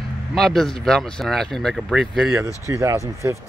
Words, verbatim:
My business development center asked me to make a brief video this two thousand fifteen